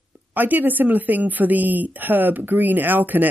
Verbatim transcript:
I did a similar thing for the Herb Green Alkanet